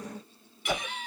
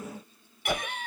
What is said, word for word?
(no speech)